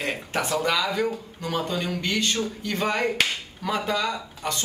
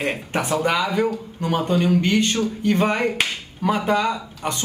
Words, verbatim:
é, tá saudável, não matou nenhum bicho e vai matar a sua